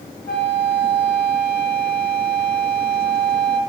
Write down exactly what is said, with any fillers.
(no speech)